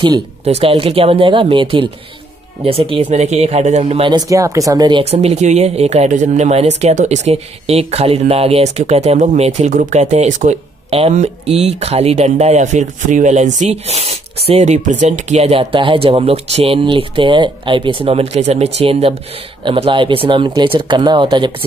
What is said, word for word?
Thiel, तो इसका alkyl क्या बन जाएगा, मेथिल। जैसे कि इसमें देखिए एक हाइड्रोजन हमने माइनस किया, आपके सामने रिएक्शन भी लिखी हुई है, एक हाइड्रोजन हमने माइनस किया तो इसके एक खाली डंडा आ गया, इसको कहते हैं हम लोग मेथिल ग्रुप कहते हैं। इसको एम ई खाली डंडा या फिर फ्री वैलेंसी से रिप्रेजेंट किया जाता है जब हम लोग चेन लिखते हैं आईपीएससी नोमेनक्लेचर में। चेन जब मतलब आईपीएससी नोमेनक्लेचर करना होता है जब किसी